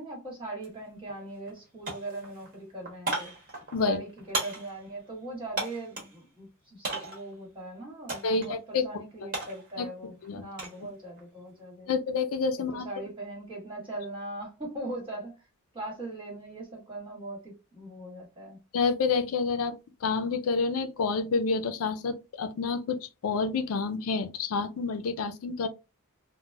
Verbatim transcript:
आपको साड़ी पहन के आनी है, स्कूल वगैरह में नौकरी कर रहे हैं तो साड़ी की केटर में आनी है, तो वो ज्यादा वो होता है ना, परेशानी क्रिएट करता है वो। हाँ बहुत ज्यादा बहुत ज्यादा कि जैसे तो साड़ी पहन के इतना चलना वो ज्यादा क्लासेस लेना ये सब करना बहुत ही वो हो जाता है। घर पे रह के अगर आप काम भी कर रहे हो ना, कॉल पे भी हो, तो साथ साथ अपना कुछ और भी काम है तो साथ में मल्टीटास्किंग कर